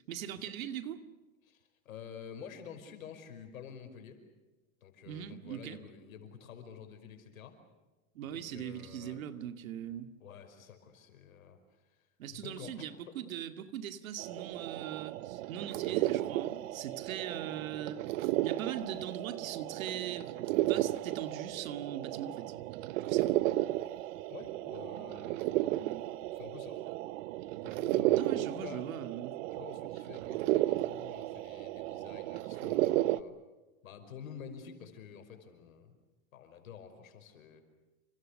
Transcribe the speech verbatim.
Mais c'est dans quelle ville du coup? euh, Moi je suis dans le sud, hein, je suis pas loin de Montpellier. Donc, euh, mmh, donc voilà, il okay. y, y a beaucoup de travaux dans ce genre de ville, et cetera. Bah oui, c'est euh, des villes qui se développent, donc... Euh... Ouais, c'est ça, quoi. C'est euh... bah, tout dans le sud, il y a beaucoup de beaucoup d'espaces non, euh, non utilisés, je crois. C'est très... Il euh... y a pas mal de, d'endroits qui sont très vastes, étendus, sans bâtiments, en fait. Je sais pas. Ouais. C'est un peu ça. Non, ouais, je vois, je vois. Pour nous, magnifique, parce que en fait, on, bah, on adore, hein, franchement, c'est